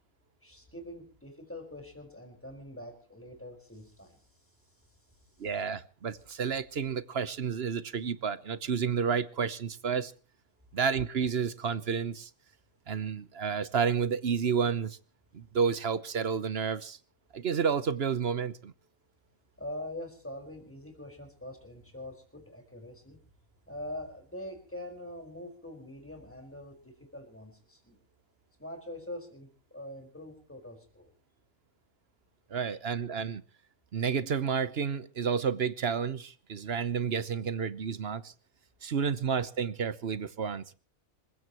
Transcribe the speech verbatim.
Skipping difficult questions and coming back later saves time. Yeah, but selecting the questions is a tricky part. You know, choosing the right questions first, that increases confidence, and uh, starting with the easy ones, those help settle the nerves. I guess it also builds momentum. Uh, yes, solving easy questions first ensures good accuracy. Uh, they can uh, move to medium and the difficult ones. S- Smart choices im- uh, improve total score. Right, and and negative marking is also a big challenge because random guessing can reduce marks. Students must think carefully before answering.